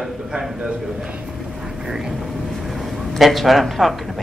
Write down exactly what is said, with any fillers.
The payment does go down. That's what I'm talking about.